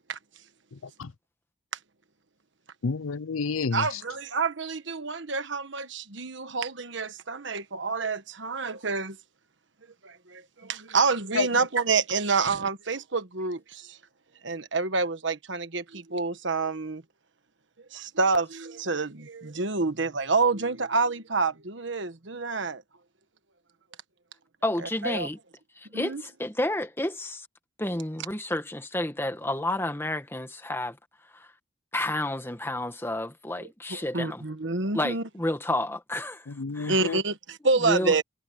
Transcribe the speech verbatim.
It really is. I really, I really do wonder how much do you hold in your stomach for all that time? Because I was reading up on it in the um, Facebook groups, and everybody was like trying to give people some stuff to do. They're like, "Oh, drink the Olipop, do this, do that." Oh, Janae, mm-hmm. it's it, there. It's been researched and studied that a lot of Americans have pounds and pounds of like shit in them, mm-hmm. like real talk, mm-hmm. full real, of it.